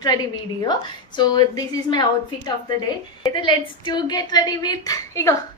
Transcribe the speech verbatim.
ready video. So this is my outfit of the day. Let's do get ready with Igo.